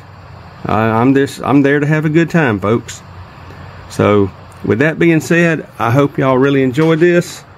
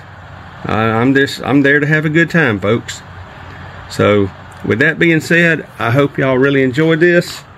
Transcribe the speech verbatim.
I, I'm just I'm there to have a good time, folks. So with that being said, I hope y'all really enjoyed this.